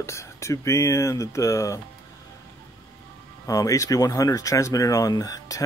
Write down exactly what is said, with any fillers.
to being that the um, H B one hundred is transmitted on ten